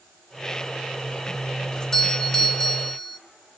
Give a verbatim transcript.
(no speech)